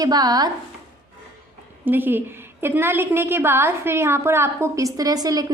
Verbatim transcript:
के बाद देखिए इतना लिखने के बाद फिर यहाँ पर आपको किस तरह से लिखना